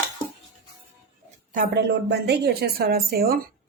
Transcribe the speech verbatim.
તો આપણે લોટ બંધાઈ ગયો છે સરસ એવો